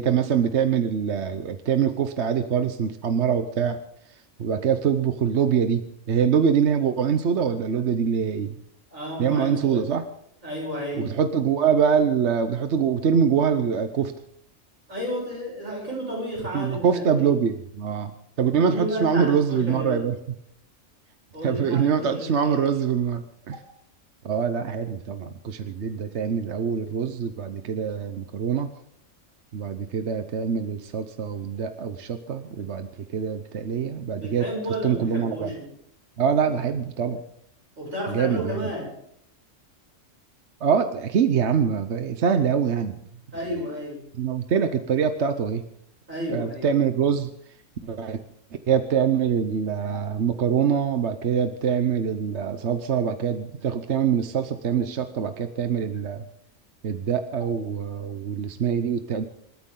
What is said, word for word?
انت مثلا بتعمل ال... بتعمل الكفته عادي خالص متحمره وبتاع، وبعد كده بتطبخ اللوبيا دي. هي اللوبيا دي اللي هي ابو عين سودا، ولا اللوبيا دي اللي هي ايه؟ اه، اللي هي ام عين معين سودا صودا. صح؟ ايوه ايوه. وبتحط جواها بقى ال... بتحط جوه وترمي جواها الكفته. ايوه ده- كأنه طبيخ عادي كفته بتاكله. بلوبيا. اه طب ليه ما قول تحطش بقى انت معاهم الرز عملته بالمره يا كده. باشا؟ طب قول لي ليه بقى ما انت تحطش عملته معاهم كده. الرز بالمره؟ اه لا حلو طبعا. كشري البيت ده تعمل اول الرز، وبعد كده المكرونه، وبعد كده تعمل الصلصه والدقه والشطه، وبعد كده التقليه، بعد كده بتحبه ولا تحطهم ما كلهم على بعض. بتحبوش؟ اه لا بحبه طبعا. وبتعرف جامد تعمله يعني. كمان. اه اكيد يا عم، سهل قوي يعني. ايوه ايوه. انا قلت لك الطريقه بتاعته اهي. ايوه ايوه. بتعمل الرز، بعد كده بتعمل المكرونه، بعد كده بتعمل الصلصه، بعد كده بتاخد بتعمل من الصلصه بتعمل الشطه، بعد كده بتعمل ال- الدقه و- واللي اسمها إيه دي والتقليه.